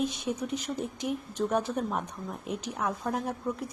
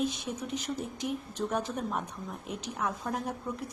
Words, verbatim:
এই সেতুটি শুধু একটি যোগাযোগের মাধ্যম নয়, এটি আলফাডাঙ্গার প্রকৃতি